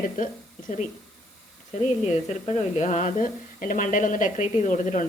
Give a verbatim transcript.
എടുത്ത് ചെറി ചെറിയല്ലയോ ചെറുപ്പഴമില്ലയോ ആ അത് എൻ്റെ മണ്ടയിലൊന്ന് ഡെക്കറേറ്റ് ചെയ്ത് കൊടുത്തിട്ടുണ്ട്.